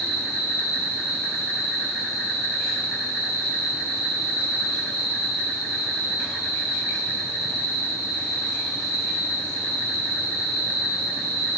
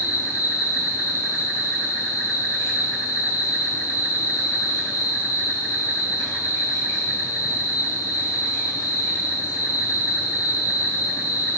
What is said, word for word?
(no speech)